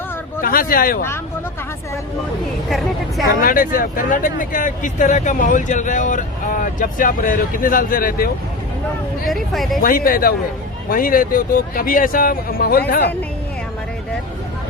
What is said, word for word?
कहाँ से आए हो? नाम बोलो, कहाँ से आए हो? कर्नाटक से। कर्नाटक से। कर्नाटक में क्या किस तरह का माहौल चल रहा है और जब से आप रह रहे हो, कितने साल से रहते हो? उधर ही पैदा वहीं पैदा हुए, वहीं रहते हो, तो कभी ऐसा माहौल था? नहीं है हमारे इधर।